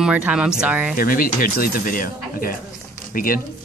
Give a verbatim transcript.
One more time, I'm sorry. Here, maybe, here, delete the video. Okay, we good?